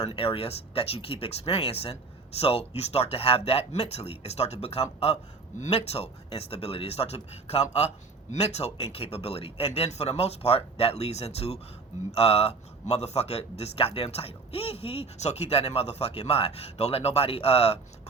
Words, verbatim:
areas that you keep experiencing. So you start to have that mentally. It starts to become a mental instability. It starts to become a mental incapability. And then for the most part, that leads into uh motherfucker this goddamn title. So keep that in motherfucking mind. Don't let nobody uh